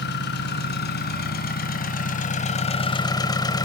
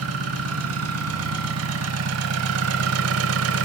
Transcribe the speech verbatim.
(no speech)